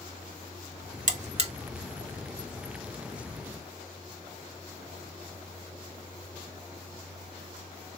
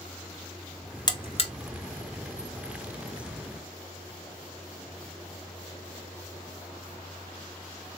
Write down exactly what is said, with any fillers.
(no speech)